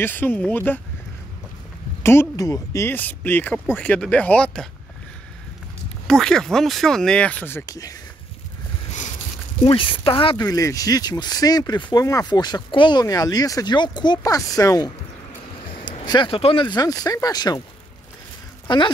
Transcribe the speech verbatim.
Isso muda tudo e explica o porquê da derrota. Porque vamos ser honestos aqui. O Estado ilegítimo sempre foi uma força colonialista de ocupação. Certo? Eu estou analisando sem paixão. Analisando